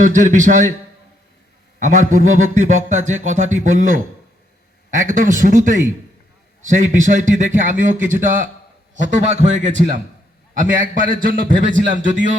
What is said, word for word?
লজ্জার বিষয় আমার পূর্ববর্তী বক্তা যে কথাটি বলল একদম শুরুতেই সেই বিষয়টি দেখে আমিও কিছুটা হতবাক হয়ে গেছিলাম। আমি একবারের জন্য ভেবেছিলাম, যদিও